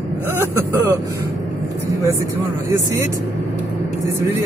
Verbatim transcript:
You see it? It's really